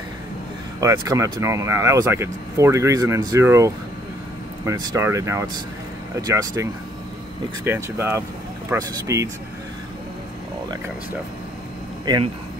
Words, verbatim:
Oh, that's coming up to normal now. That was like at four degrees and then zero when it started. Now it's adjusting. Expansion valve, compressor speeds, all that kind of stuff. And